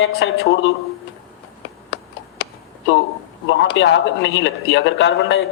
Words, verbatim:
एक साइड छोड़ दो तो वहां पे आग नहीं लगती। अगर कार्बन डाइऑक्साइड